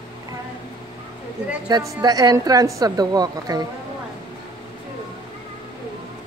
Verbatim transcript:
That's the entrance of the walk, okay?